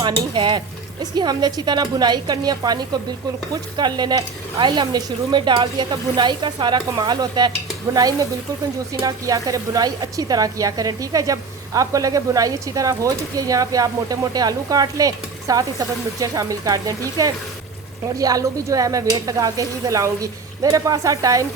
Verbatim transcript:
पानी है, इसकी हमने अच्छी तरह बुनाई करनी है, पानी को बिल्कुल खुश्क कर लेना है। ऑयल हमने शुरू में डाल दिया था। बुनाई का सारा कमाल होता है, बुनाई में बिल्कुल कंजूसी ना किया करें, बुनाई अच्छी तरह किया करें, ठीक है। जब आपको लगे बुनाई अच्छी तरह हो चुकी है, यहाँ पे आप मोटे मोटे आलू काट लें, साथ ही सब्ज़ मिर्चें शामिल कर दें, ठीक है। और ये आलू भी जो है मैं वेट लगा के ही गलाऊँगी, मेरे पास आज टाइम